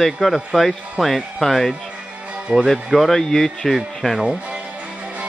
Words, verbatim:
They've got a face plant page, or they've got a YouTube channel,